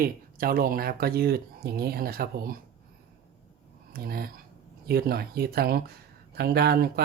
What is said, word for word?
เจ้าลงนะครับก็ยืดอย่างนี้นะครับผมนี่นะยืดหน่อยยืดทั้งทั้งด้าน